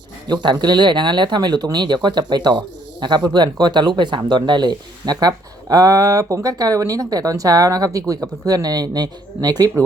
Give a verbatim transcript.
ยกฐานขึ้นเรื่อยๆดังนั้นแล้วถ้าไม่หลุดตรงนี้เดี๋ยวก็จะไปต่อนะครับเพื่อนๆก็จะลุกไปสามดอลได้เลยนะครับผมคาดการณ์วันนี้ตั้งแต่ตอนเช้านะครับที่คุยกับเพื่อนๆในในในคลิปหรือ